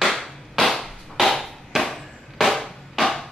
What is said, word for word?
(no speech)